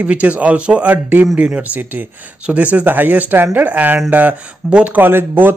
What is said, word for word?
which is also a deemed university. So this is the highest standard, and uh, both college, both